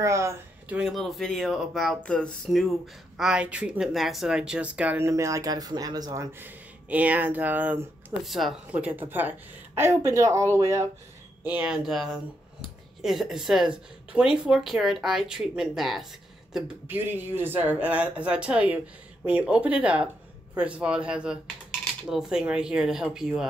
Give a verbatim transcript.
Uh, doing a little video about this new eye treatment mask that I just got in the mail. I got it from Amazon. And um, let's uh, look at the pack. I opened it all the way up, and um, it, it says twenty-four karat eye treatment mask, the beauty you deserve. And I, as I tell you, when you open it up, first of all, it has a little thing right here to help you uh,